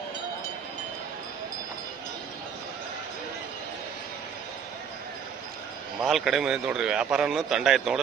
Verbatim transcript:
Mall ಕಡಿಮೆ ಐತೆ ನೋಡ್ರಿ, ವ್ಯಾಪಾರನೂ ತಂಡ ಐತೆ ನೋಡ್ರಿ.